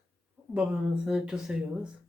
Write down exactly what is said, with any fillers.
Babamızı çok seviyoruz.